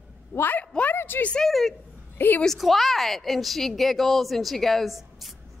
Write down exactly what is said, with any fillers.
Why, why did you say that he was quiet? And she giggles and she goes,